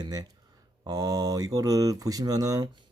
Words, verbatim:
네. 어, 이거를 보시면은